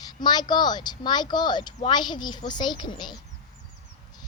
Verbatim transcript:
My God, my God, why have you forsaken me?